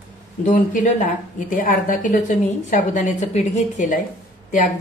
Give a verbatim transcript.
दोन किलोला इथे अर्धा किलोचं मी साबुदाण्याचं पीठ घेतलेलं आहे. ते